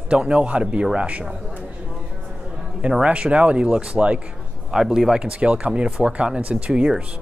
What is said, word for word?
don't know how to be irrational. And irrationality looks like, I believe I can scale a company to four continents in two years.